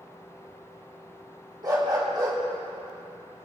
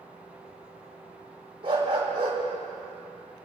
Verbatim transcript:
(no speech)